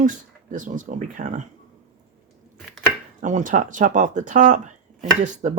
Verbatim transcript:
This one's going to be kind of, I want to chop off the top and just the